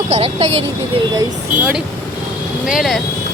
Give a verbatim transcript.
ಕರೆಕ್ಟಾಗಿ ನಿಂತಿದ್ದೀವಿ ಗೈಸ್ ನೋಡಿ ಮೇಲೆ